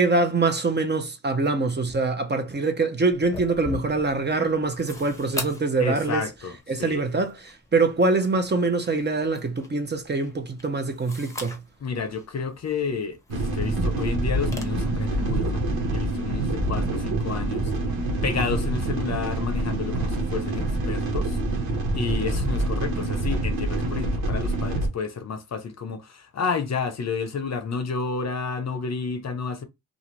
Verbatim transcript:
edad más o menos hablamos? O sea, a partir de que yo, yo entiendo que a lo mejor alargar lo más que se pueda el proceso antes de darles Exacto, esa sí. libertad, pero ¿cuál es más o menos ahí la edad en la que tú piensas que hay un poquito más de conflicto? Mira, yo creo que, pues usted ha visto, hoy en día los niños aprenden muy duro. Yo he visto niños de cuatro o cinco años pegados en el celular, manejándolo como si fuesen expertos. Y eso no es correcto, o sea, sí, entiendo que por ejemplo para los padres puede ser más fácil como, ay ya, si le doy el celular no llora, no grita, no hace